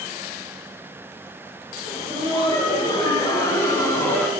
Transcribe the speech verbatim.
(no speech)